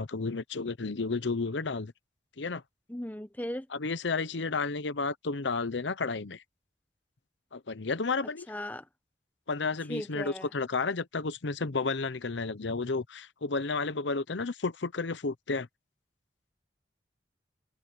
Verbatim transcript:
तो कोई मिर्च हो गया, हल्दी हो गया, जो भी हो गया डाल दे, ठीक है ना। हम्म फिर। अब ये सारी चीजें डालने के बाद तुम डाल देना कढ़ाई में। अब बन गया तुम्हारा पनीर। अच्छा। पंद्रह से बीस ठीक मिनट है। उसको थड़काना जब तक उसमें से बबल ना निकलने लग जाए, वो जो उबलने वाले बबल होते हैं ना, जो फुट फुट करके फूटते हैं।